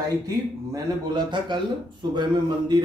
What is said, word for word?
आई थी, मैंने बोला था कल सुबह में मंदिर